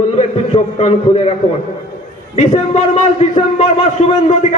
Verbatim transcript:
বলবো একটু চোখ কান খুলে রাখুন। ডিসেম্বর মাস ডিসেম্বর মাস শুভেন্দু অধিকারী